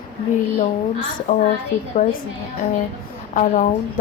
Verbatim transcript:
Millions of people uh, around